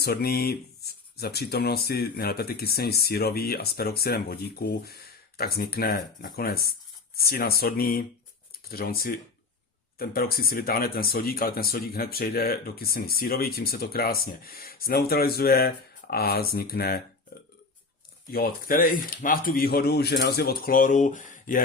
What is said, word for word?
Sodný za přítomnosti nejlépe kyseliny sírový a s peroxidem vodíku, tak vznikne nakonec cína sodný, protože on si, ten peroxid si vytáhne ten sodík, ale ten sodík hned přejde do kyseliny sírový, tím se to krásně zneutralizuje a vznikne jód, který má tu výhodu, že na rozdíl od chloru je